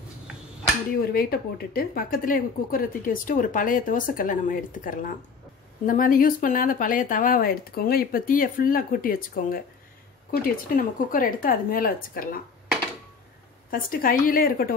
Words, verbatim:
மூடி ஒரு வெயிட்டை போட்டுட்டு பக்கத்திலே குக்கரை தூக்கி வச்சுட்டு ஒரு பழைய தோசைக்கல்லை நம்ம எடுத்துக்கலாம். இந்த மாதிரி யூஸ் பண்ணாத பழைய தவாவை எடுத்துக்கோங்க. இப்போ தீயை ஃபுல்லாக கூட்டி வச்சுக்கோங்க. கூட்டி வச்சுட்டு நம்ம குக்கரை எடுத்து அது மேலே வச்சுக்கலாம். ஃபஸ்ட்டு கையிலே இருக்கட்டும்.